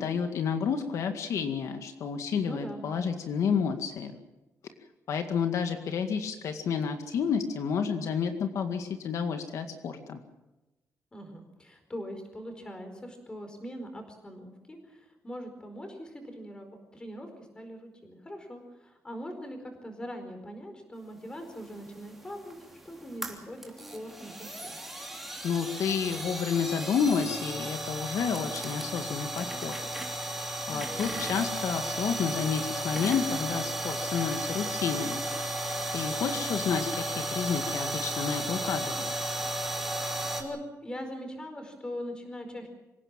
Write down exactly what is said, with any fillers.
дает и нагрузку, и общение, что Ну усиливает да. положительные эмоции. Поэтому даже периодическая смена активности может заметно повысить удовольствие от спорта. Ага. То есть получается, что смена обстановки может помочь, если трениров- тренировки стали рутиной. Хорошо. А можно ли как-то заранее понять, что мотивация уже начинает падать, чтобы не забросить спорт на совсем? Ну, ты вовремя задумалась, и это уже очень осознанный подход. А тут часто сложно заметить момент, когда спорт становится рутиной. Ты хочешь узнать, какие признаки обычно на это указывают? Ну вот я замечала, что начинаю чаще